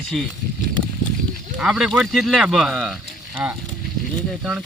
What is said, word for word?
છીએ આપણે કોઈથી જ લે બસ હા એ ત્રણ